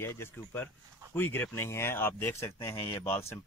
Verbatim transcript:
है जिसके ऊपर कोई ग्रिप नहीं है। आप देख सकते हैं ये बाल सिंपल